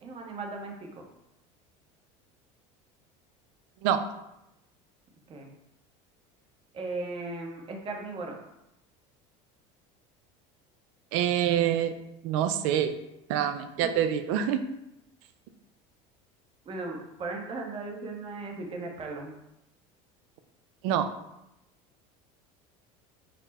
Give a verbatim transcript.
¿Es un animal doméstico? No. Okay. Eh, ¿Es carnívoro? Eh, no sé, espérame, ya te digo. Bueno, por estas tradiciones sí tiene pelo. No.